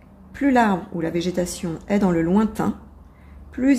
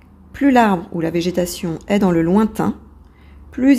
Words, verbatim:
Plus l'arbre ou la végétation est dans le lointain, plus